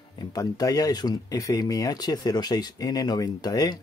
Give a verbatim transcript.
En pantalla es un F M H cero seis N noventa E